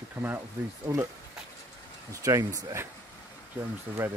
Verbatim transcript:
to come out of these. Oh look, there's James there. James the red.